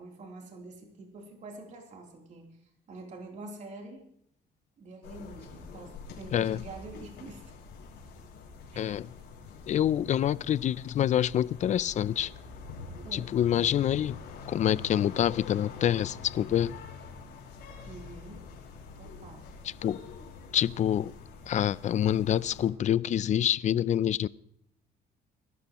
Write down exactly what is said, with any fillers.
Informação desse tipo, eu fico com essa impressão, assim, que a gente está vendo uma série de alienígena. Então, tem que É, investigar alienígenas. é, eu, eu não acredito, mas eu acho muito interessante. Tipo, imagina aí como é que ia mudar a vida na Terra, se descoberta. Uhum. Total. Tipo, tipo, a humanidade descobriu que existe vida alienígena.